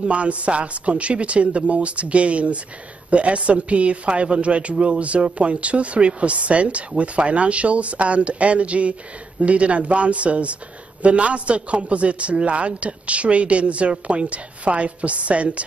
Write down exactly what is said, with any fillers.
Man Sachs contributing the most gains. The S and P five hundred rose zero point two three percent, with financials and energy leading advances. The Nasdaq Composite lagged, trading zero point five percent